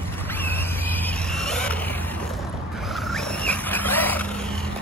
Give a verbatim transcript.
(no speech)